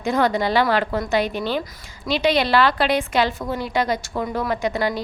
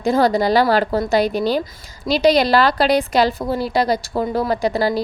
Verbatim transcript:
ಅದನ್ನೆಲ್ಲ ಮಾಡ್ಕೊತಾ ಇದ್ದೀನಿ. ನೀಟಾಗಿ ಎಲ್ಲ ಕಡೆ ಸ್ಕ್ಯಾಲ್ಫಿಗೂ ನೀಟಾಗಿ ಹಚ್ಕೊಂಡು ಮತ್ತು ಅದನ್ನು